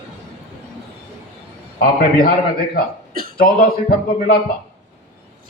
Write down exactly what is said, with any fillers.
आपने बिहार में देखा चौदह सीट हमको मिला था,